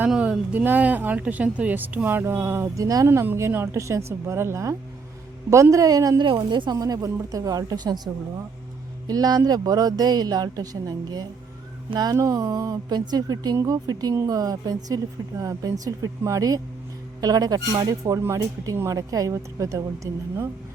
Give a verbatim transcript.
ನಾನು ದಿನ ಆಲ್ಟ್ರೇಷನ್ಸು ಎಷ್ಟು ಮಾಡೋ ದಿನಾನು ನಮಗೇನು ಆಲ್ಟ್ರೇಷನ್ಸು ಬರೋಲ್ಲ. ಬಂದರೆ ಏನಂದರೆ ಒಂದೇ ಸಾಮಾನ್ಯ ಬಂದ್ಬಿಡ್ತವೆ ಆಲ್ಟ್ರೇಷನ್ಸುಗಳು, ಇಲ್ಲ ಅಂದರೆ ಬರೋದೇ ಇಲ್ಲ ಆಲ್ಟ್ರೇಷನ್. ಹಂಗೆ ನಾನು pencil fitting fitting pencil fit pencil fit ಮಾಡಿ ಕೆಳಗಡೆ ಕಟ್ ಮಾಡಿ ಫೋಲ್ಡ್ ಮಾಡಿ ಫಿಟ್ಟಿಂಗ್ ಮಾಡೋಕ್ಕೆ ಐವತ್ತು ರೂಪಾಯಿ ತೊಗೊಳ್ತೀನಿ ನಾನು.